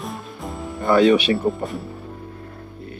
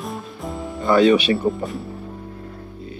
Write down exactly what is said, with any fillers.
ayusin ko pa.